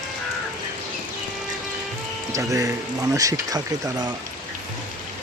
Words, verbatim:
যাদের মানসিক থাকে তারা